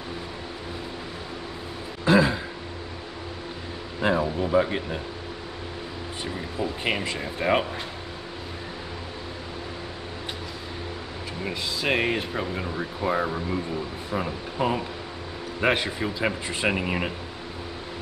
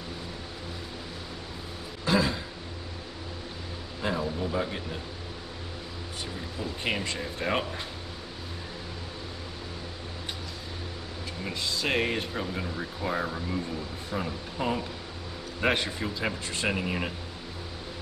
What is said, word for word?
Now we'll go about getting the, see if we can pull the camshaft out. Which I'm going to say is probably going to require removal of the front of the pump. That's your fuel temperature sending unit.